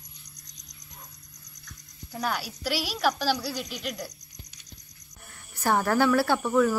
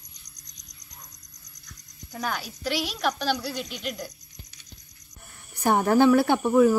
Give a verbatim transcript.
കണ്ടാ ഇത്രയും കപ്പ നമുക്ക് കിട്ടിയിട്ടുണ്ട്. സാധാരണ നമ്മൾ കപ്പ പുഴുങ്ങും